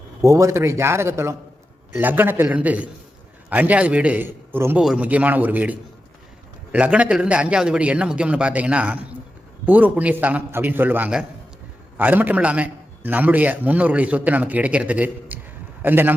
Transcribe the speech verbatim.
ஒவ்வொருத்தருடைய ஜாதகத்திலும் லக்னத்திலிருந்து அஞ்சாவது வீடு ரொம்ப ஒரு முக்கியமான ஒரு வீடு. லக்னத்திலிருந்து அஞ்சாவது வீடு என்ன முக்கியம்னு பார்த்தீங்கன்னா பூர்வ புண்ணியஸ்தானம் அப்படின்னு சொல்லுவாங்க. அது மட்டும் இல்லாமல் நம்முடைய முன்னோர்களுடைய சொத்து நமக்கு கிடைக்கிறதுக்கு இந்த நம்